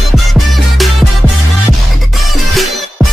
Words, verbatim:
(no speech)